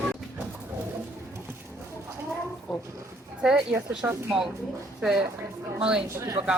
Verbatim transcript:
Це я США Small. Це маленький бокал.